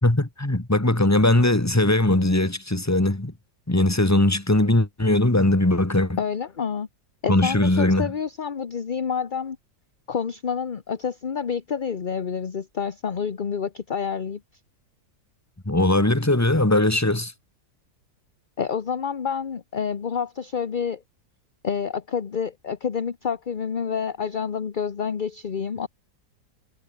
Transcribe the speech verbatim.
Bak bakalım ya, ben de severim o diziyi açıkçası hani. Yeni sezonun çıktığını bilmiyordum. Ben de bir bakarım. Öyle mi? E sen de Konuşuruz çok üzerine. seviyorsan bu diziyi madem konuşmanın ötesinde birlikte de izleyebiliriz istersen uygun bir vakit ayarlayıp. Olabilir tabii, haberleşiriz. E, o zaman ben e, bu hafta şöyle bir e, akade- akademik takvimimi ve ajandamı gözden geçireyim.